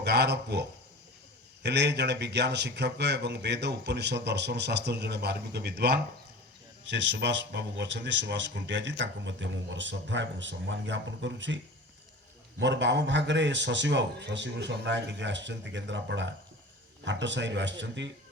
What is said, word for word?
ଗାଁର ପୁଅ ହେଲେ ଜଣେ ବିଜ୍ଞାନ ଶିକ୍ଷକ ଏବଂ ବେଦ ଉପନିଷଦ ଦର୍ଶନ ଶାସ୍ତ୍ର ଜଣେ ମାର୍ମିକ ବିଦ୍ୱାନ ସେ ସୁଭାଷ ବାବୁ ଅଛନ୍ତି, ସୁଭାଷ ଖୁଣ୍ଟିଆଜୀ। ତାଙ୍କୁ ମଧ୍ୟ ମୁଁ ମୋର ଶ୍ରଦ୍ଧା ଏବଂ ସମ୍ମାନ ଜ୍ଞାପନ କରୁଛି। ମୋର ବାମ ଭାଗରେ ଶଶୀ ବାବୁ, ଶଶୀଭୂଷଣ ନାୟକ ଯିଏ ଆସିଛନ୍ତି କେନ୍ଦ୍ରାପଡ଼ା ହାଟସାହିରୁ ଆସିଛନ୍ତି।